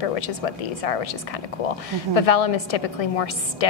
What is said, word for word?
which is what these are, which is kind of cool. Mm-hmm. But vellum is typically more stiff.